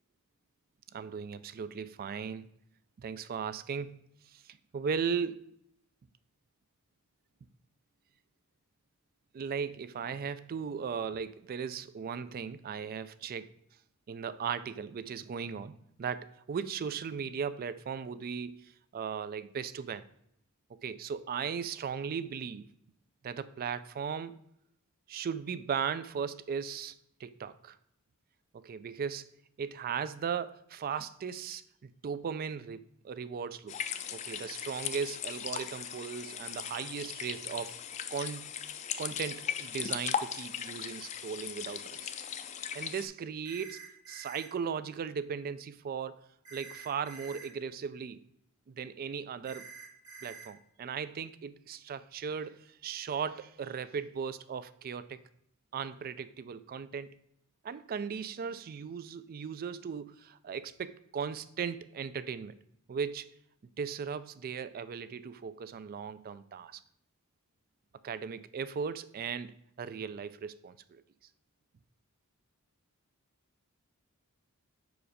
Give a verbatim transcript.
I'm doing absolutely fine. Thanks for asking. Well, like if I have to, uh, like there is one thing I have checked in the article which is going on, that which social media platform would be uh, like best to ban. Okay, so I strongly believe that the platform should be banned first is TikTok. Okay, because it has the fastest dopamine re- rewards loop. Okay, the strongest algorithm pulls and the highest rate of con- content designed to keep using scrolling without rest. And this creates psychological dependency for like far more aggressively than any other platform. And I think it structured short rapid burst of chaotic unpredictable content and conditioners use users to uh, expect constant entertainment, which disrupts their ability to focus on long term tasks, academic efforts, and real life responsibilities.